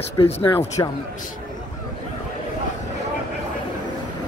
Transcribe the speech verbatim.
Bixby's now champs.